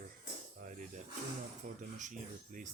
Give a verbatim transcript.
I did a tune-up for the machine, replaced